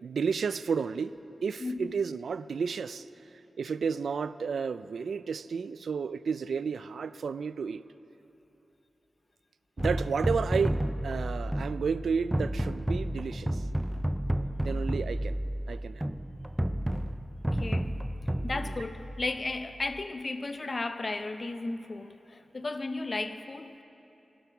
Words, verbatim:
delicious food only. If it is not delicious, if it is not uh, very tasty, so it is really hard for me to eat. That whatever i uh, I am going to eat, that should be delicious, then only i can i can have. Okay, that's good. Like, I, I think people should have priorities in food, because when you like food,